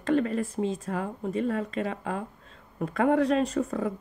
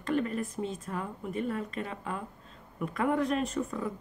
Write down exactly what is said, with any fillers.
نقلب على سميتها وندير لها القراءه ونبقى نرجع نشوف الرد